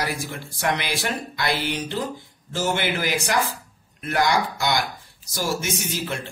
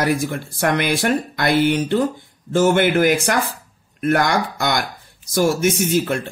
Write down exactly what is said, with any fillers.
r is equal to summation I into dou by dou x of log r. So this is equal to